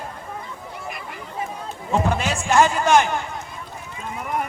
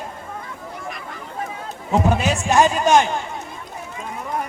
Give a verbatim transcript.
वो प्रदेश कहा जीता है।